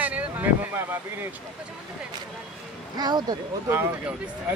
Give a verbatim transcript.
మేము మా బిగినింగ్.